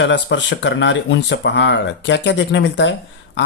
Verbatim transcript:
विठ्ठला स्पर्श करणारे उंच पहाड, क्या क्या देखने मिलता है।